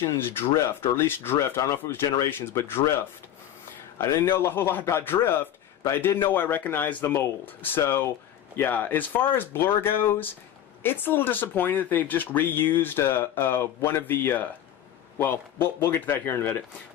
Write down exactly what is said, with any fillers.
drift, or at least drift. I don't know if it was generations, but drift. I didn't know a whole lot about drift, but I did know I recognized the mold. So yeah, as far as Blur goes, it's a little disappointing that they've just reused uh, uh, one of the, uh, well, well, we'll get to that here in a minute.